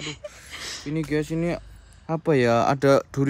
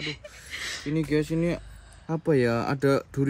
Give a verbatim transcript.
Aduh, ini guys, ini apa ya? Ada duri